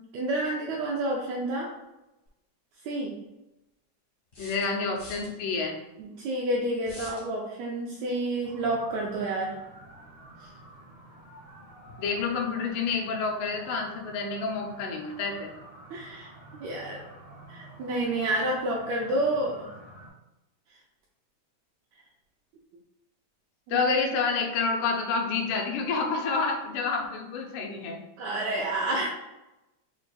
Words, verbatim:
इंदिरा गांधी का कौन सा ऑप्शन था? सी। इंदिरा गांधी ऑप्शन सी है। ठीक है ठीक है, तो आप ऑप्शन सी लॉक कर दो यार। देख लो कंप्यूटर जी ने एक बार लॉक कर दिया तो आंसर बदलने का मौका नहीं मिलता है फिर। यार नहीं नहीं यार, आप लॉक कर दो। तो अगर ये सवाल एक करोड़ का होता तो आप जीत जाते, क्योंकि आपका सवाल जवाब बिल्कुल सही है। अरे यार